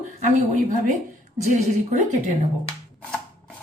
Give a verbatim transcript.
আমি ওইভাবে ঝিরিঝিরি করে কেটে নেব।